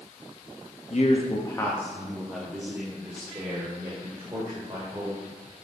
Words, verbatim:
Years will pass and you will have visiting despair, yet be tortured by hope.